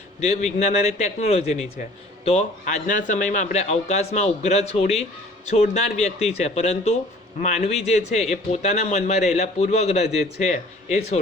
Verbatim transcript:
જે વિજ્ઞાન અને ટેકનોલોજીની છે. તો આજના સમયમાં આપણે અવકાશમાં ઉપગ્રહ છોડી છોડનાર વ્યક્તિ છે, પરંતુ માનવી જે છે એ પોતાના મનમાં રહેલા પૂર્વગ્રહ જે છે એ છોડ